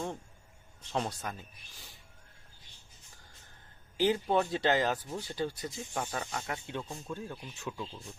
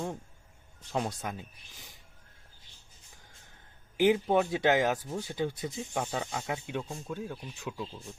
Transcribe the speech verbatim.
সমস্যা নেই। এরপর যেটায় আসবো সেটা হচ্ছে যে পাতার আকার কীরকম করে এরকম ছোট করব।